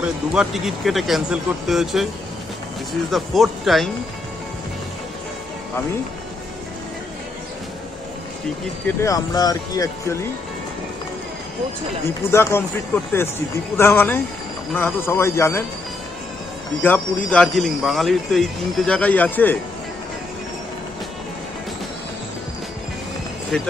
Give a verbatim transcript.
দুবার টিকিট কেটে ক্যান্সেল করতে হয়েছে। This is the fourth time আমি টিকিট কেটে আমরা আর কি অ্যাকচুয়ালি দীপুদা কমপ্লিট করতে এসেছি। দীপুদা মানে আপনারা তো সবাই জানেন দীঘা, পুরী, দার্জিলিং, বাঙালির তো এই তিনটে জায়গায় আছে। সেটা